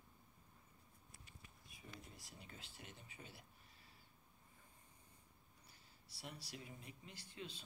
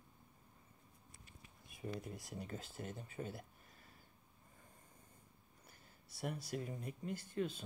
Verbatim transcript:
Şöyle bir seni gösterelim şöyle. Sen sevilmek mi istiyorsun?